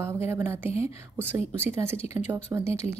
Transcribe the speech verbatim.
वगैरह बनाते हैं उसी उसी तरह से चिकन चॉप्स बनते हैं। चलिए